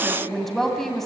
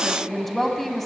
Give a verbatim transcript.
With Wealthy